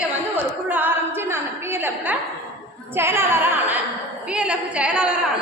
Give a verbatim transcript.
வந்து ஒரு குழு ஆரம்பித்து நான் பிஎல்எஃப்ல செயலாளராக ஆனேன். பிஎல்எஃப் செயலாளராக